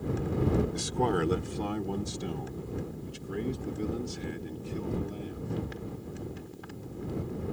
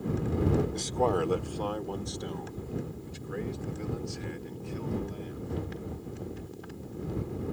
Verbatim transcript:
The squire let fly one stone, which grazed the villain's head and killed the lamb.